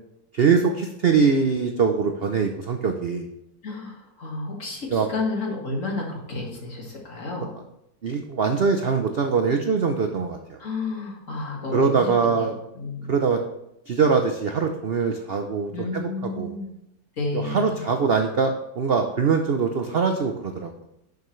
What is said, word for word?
계속 히스테리적으로 변해 있고 성격이. 아 혹시 막 기간은 한 얼마나 그렇게 지내셨을까요? 막 이 완전히 잠을 못 잔 건 일 주일 정도였던 것 같아요. 아 너무 그러다가 힘드셨겠네요. 음. 그러다가 기절하듯이 하루 종일 자고 좀 회복하고 음. 또 네. 하루 자고 나니까 뭔가 불면증도 좀 사라지고 그러더라고요.